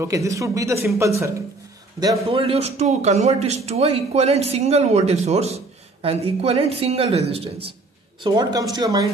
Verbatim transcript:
Okay, this would be the simple circuit. They have told you to convert this to a equivalent single voltage source and equivalent single resistance. So what comes to your mind?